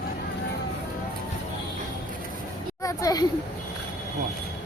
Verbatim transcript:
আছে